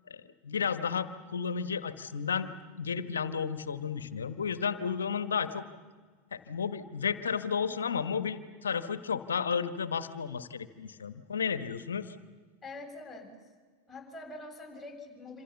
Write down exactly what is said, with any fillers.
eee, biraz daha kullanıcı açısından geri planda olmuş olduğunu düşünüyorum. Bu yüzden uygulamanın daha çok he mobil web tarafı da olsun ama mobil tarafı çok daha ağırlıklı ve baskın olması gerektiğini düşünüyorum. Bu konuya ne diyorsunuz? Evet, evet. Hatta ben olsam direkt mobil